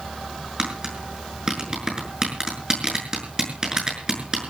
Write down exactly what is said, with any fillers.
(no speech)